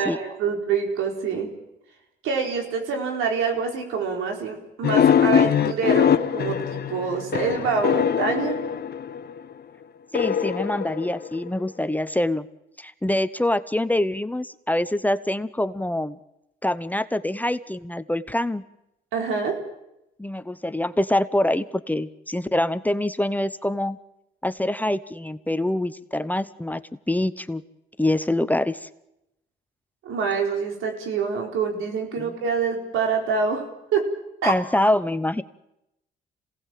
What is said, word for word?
Eso es rico, sí. ¿Qué? ¿Y usted se mandaría algo así como más, in- más aventurero, como tipo selva o montaña? Sí, sí, me mandaría, sí, me gustaría hacerlo. De hecho, aquí donde vivimos, a veces hacen como caminatas de hiking al volcán Ajá. y me gustaría empezar por ahí porque sinceramente mi sueño es como hacer hiking en Perú, visitar más Machu Picchu y esos lugares. Ma, eso sí está chivo, aunque dicen que uno Sí. queda desbaratado. Cansado, me imagino.